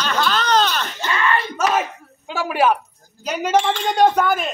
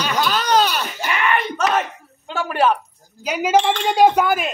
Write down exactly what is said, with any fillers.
விட முடியாது. என்னிடம் அதிகம் பேசாதே.